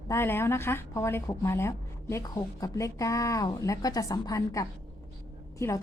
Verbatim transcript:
ได้แล้วนะคะเพราะว่าเลขหกมาแล้วเลขหกกับเลขเก้าแล้วก็จะสัมพันธ์กับที่เรา